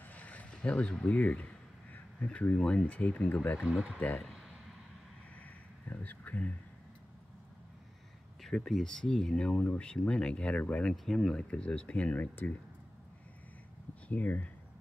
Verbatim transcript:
That was weird. I have to rewind the tape and go back and look at that. That was kind of trippy to see, and now I wonder where she went. I had her right on camera, like, because I was panning right through here.